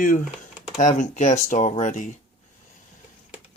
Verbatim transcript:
you haven't guessed already,